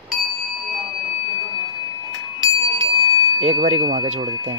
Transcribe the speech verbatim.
एक बार ही घुमा के छोड़ देते हैं।